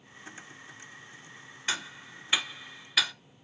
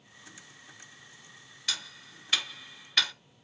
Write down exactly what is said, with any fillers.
(no speech)